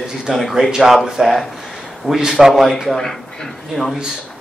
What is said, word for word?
He's done a great job with that. We just felt like, uh, you know, he's